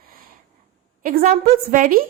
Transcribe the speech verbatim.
Examples vary